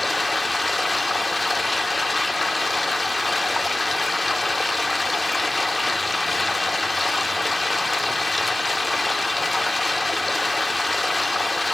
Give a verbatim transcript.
(no speech)